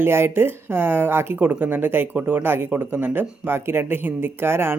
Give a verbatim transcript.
ആയിട്ട് ആക്കി കൊടുക്കുന്നുണ്ട്, കൈക്കോട്ട് കൊണ്ട് ആക്കി കൊടുക്കുന്നുണ്ട്. ബാക്കി രണ്ട് ഹിന്ദിക്കാരാണ്